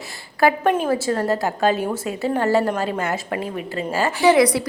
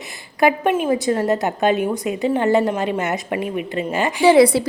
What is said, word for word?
Cut பண்ணி வச்சுருந்த தக்காளியும் சேர்த்து நல்லா இந்த மாதிரி மேஷ் பண்ணி விட்டுருங்க. இந்த ரெசிபி